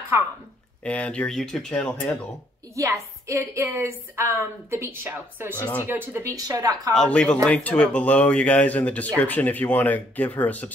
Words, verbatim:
com. And your YouTube channel handle? Yes, it is um, The Beach Show. So it's right just on. You go to the beach show dot com. I'll leave a link to it below, you guys, in the description yeah. if you want to give her a subscription.